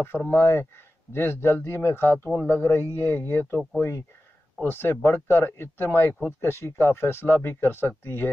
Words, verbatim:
फरमाए, जिस जल्दी में खातून लग रही है ये तो कोई उससे बढ़कर इज्तिमाई खुदकशी का फैसला भी कर सकती है।